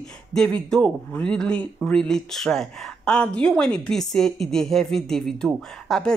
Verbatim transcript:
Davido really really try. And you when e be say e dey heaven Davido, abeg